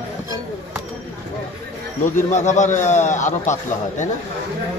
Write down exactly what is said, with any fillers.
নদীর মাছ আবার আরো পাতলা হয়, তাই না?